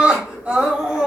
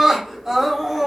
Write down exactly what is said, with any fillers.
(no speech)